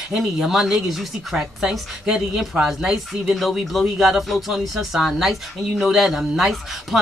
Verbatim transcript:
Any of my niggas used to crack tanks, Getty and Prize nice. Even though we blow, he got a flow, Tony Sunshine nice. And you know that I'm nice.